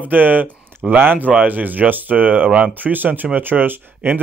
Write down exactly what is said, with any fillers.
The land rise is just uh, around three centimeters. In the